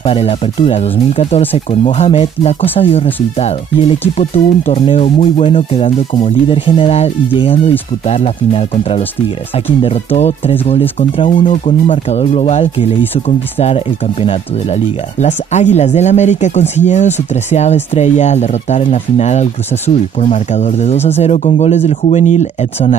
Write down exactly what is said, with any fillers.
Para el Apertura dos mil catorce con Mohamed la cosa dio resultado y el equipo tuvo un torneo muy bueno, quedando como líder general y llegando a disputar la final contra los Tigres, a quien derrotó tres goles contra uno con un marcador global que le hizo conquistar el campeonato de la liga. Las Águilas del América consiguieron su treceava estrella al derrotar en la final al Cruz Azul por marcador de dos a cero con goles del juvenil Edson